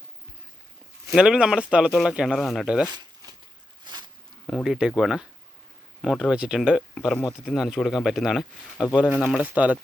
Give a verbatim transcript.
നിലവിൽ നമ്മുടെ സ്ഥലത്തുള്ള കിണറാണ് കേട്ടോ ഇത്. മൂടിയിട്ടേക്കുവാണ്. മോട്ടർ വെച്ചിട്ടുണ്ട്. പറമ്പ് മൊത്തത്തിൽ നനച്ചു കൊടുക്കാൻ പറ്റുന്നതാണ്. അതുപോലെ തന്നെ നമ്മുടെ സ്ഥലത്ത്